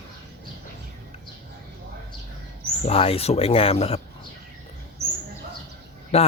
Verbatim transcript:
ลายสวยงามนะครับ